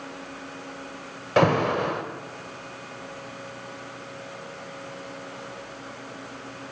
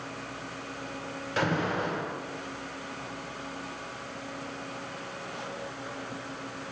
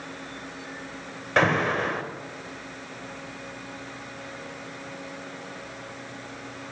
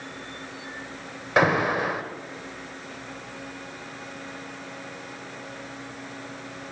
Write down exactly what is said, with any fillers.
(no speech)